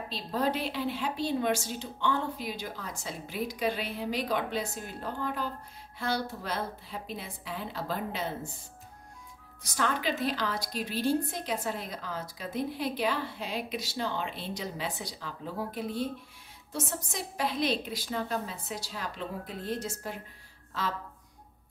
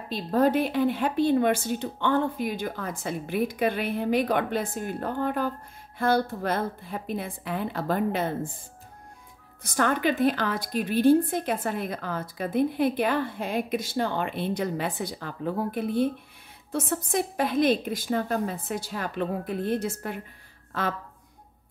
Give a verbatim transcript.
Happy birthday and happy anniversary to all of you जो आज celebrate कर रहे हैं। May God bless you with lot of health, wealth, happiness and abundance. तो start करते हैं आज की रीडिंग से। कैसा रहेगा आज का दिन है, क्या है कृष्णा और एंजल मैसेज आप लोगों के लिए। तो सबसे पहले कृष्णा का मैसेज है आप लोगों के लिए, जिस पर आप